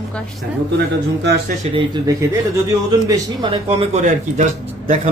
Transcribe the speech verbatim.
নতুন একটা ঝুমকা আসছে, সেটা একটু দেখে দিই। এটা যদিও ওজন বেশি, মানে কমে করে আর কি, জাস্ট দেখা